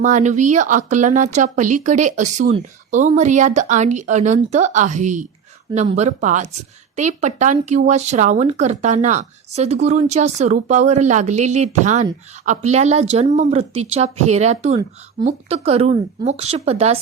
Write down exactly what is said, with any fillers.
मानवीय आकलनाच्या पलीकडे असून अमर्याद आणि अनंत आहे. नंबर पाच, ते पठण किंवा श्रावण करताना सद्गुरूंच्या स्वरूपावर लागलेले ध्यान आपल्याला जन्ममृत्यूच्या फेऱ्यातून मुक्त करून मोक्षपदास